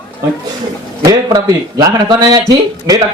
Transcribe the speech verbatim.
Nggih, Prapi. Lah kena kono ya, Ci? Nggih.